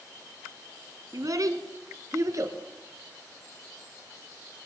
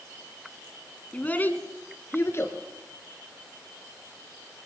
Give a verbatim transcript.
You ready? Here we go.